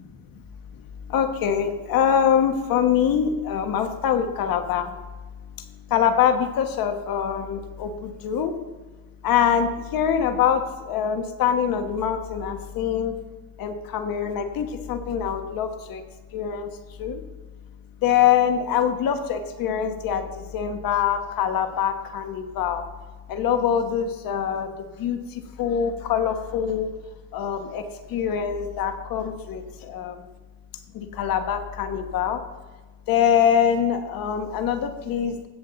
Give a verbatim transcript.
Okay, um, for me, um, I'll start with Calabar. Calabar because of um, Obudu and hearing about um, standing on the mountain and seeing um, Cameroon. I think it's something I would love to experience too. Then I would love to experience their December Calabar Carnival. I love all those uh, the beautiful, colorful um, experience that comes with um, the Calabar Carnival. Then um, another place